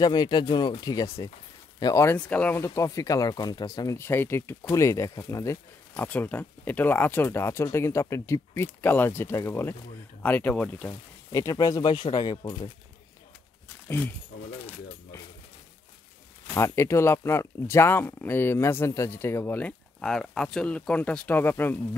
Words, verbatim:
আমি এটার জন্য ঠিক আছে, অরেঞ্জ কালার মতো কফি কালার কন্ট্রাস্ট। আমি শাড়িটা একটু খুলেই দেখ আপনাদের আঁচলটা, এটা হলো আঁচলটা। আঁচলটা কিন্তু আপনার ডিপ পিট কালার যেটাকে বলে, আর এটা বডিটা। এটার প্রাইস বাইশশো টাকায় পড়বে। আর এটা হলো আপনার জাম ম্যাজেন্টা যেটাকে বলে, আর আঁচল কন্ট্রাস্টটা হবে আপনার